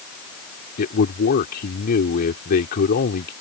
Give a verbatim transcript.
It would work, he knew, if they could only